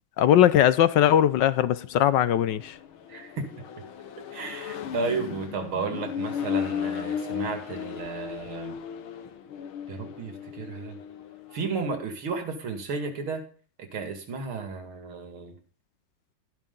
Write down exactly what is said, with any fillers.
اقول لك هي اذواق في الاول وفي الاخر، بس بصراحه ما عجبونيش. طيب طب بقول لك مثلا، آه، سمعت ال آه، يا رب يفتكرها. في مم... في واحدة فرنسية كده كان اسمها